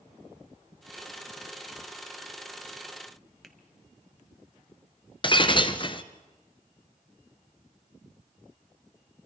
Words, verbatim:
(no speech)